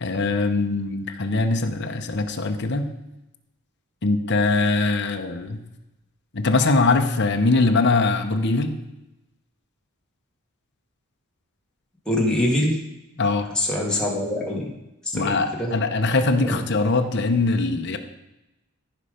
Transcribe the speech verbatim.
أم، خلينا نسأل أسألك سؤال كده. انت انت مثلا عارف مين اللي بنى برج ايفل؟ برج ايفل. اه. السؤال ده صعب أوي. استنى ما كده. انا انا خايف اديك اختيارات لان ال...